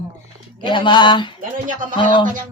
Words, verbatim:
Kaya ma... Gano'n niya kamahal ang kanyang